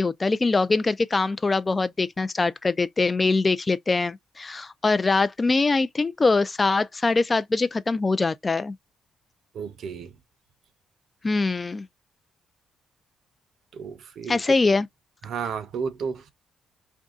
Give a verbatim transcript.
होता है, लेकिन लॉग इन करके काम थोड़ा बहुत देखना स्टार्ट कर देते हैं, मेल देख लेते हैं, और रात में आई थिंक सात साढ़े सात बजे खत्म हो जाता है। ओके। हम्म। तो फिर ऐसा तो ही है। हाँ तो तो